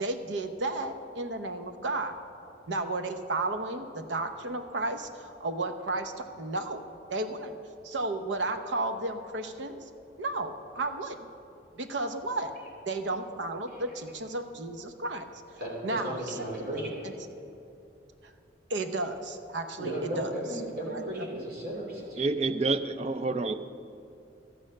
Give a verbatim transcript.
They did that in the name of God. Now, were they following the doctrine of Christ or what Christ taught? No, they weren't. So would I call them Christians? No, I wouldn't. Because what? They don't follow the teachings of Jesus Christ. That now, it's, it does. Actually, it does. Every Christian is a sinner. It, it does. Oh, hold on.